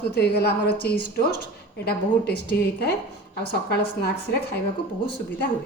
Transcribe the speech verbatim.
प्रस्तुत हो गला आमर चीज टोस्ट। एटा बहुत टेस्टी होता है आ सकाळ स्नैक्स रे खाइबा को बहुत सुविधा हुए।